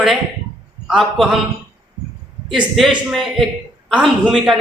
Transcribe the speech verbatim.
आपको हम इस देश में एक अहम भूमिका